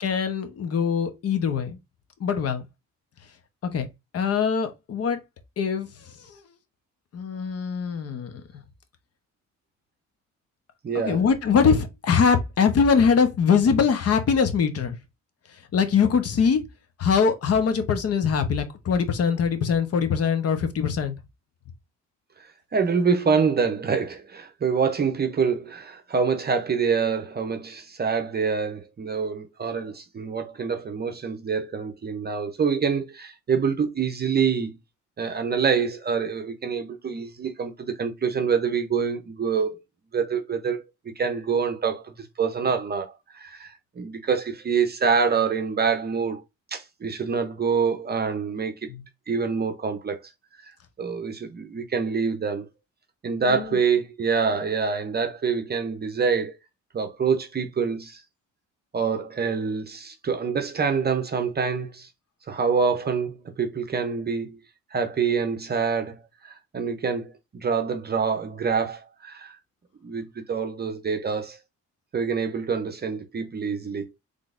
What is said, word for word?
can go either way. But well, okay. Uh, what if? Hmm, okay, Yeah. what what if hap- everyone had a visible happiness meter? Like you could see how how much a person is happy, like twenty percent, thirty percent, forty percent, or fifty percent. It will be fun then, right? By watching people, how much happy they are, how much sad they are, you know, or else in what kind of emotions they are currently now. So we can able to easily uh, analyze, or uh, we can able to easily come to the conclusion whether we going go whether whether we can go and talk to this person or not. Because if he is sad or in bad mood, we should not go and make it even more complex. So we should we can leave them in that Mm, way. Yeah, yeah, in that way we can decide to approach people's, or else to understand them sometimes. So how often the people can be happy and sad, and we can draw the draw graph with with all those datas, so we can able to understand the people easily.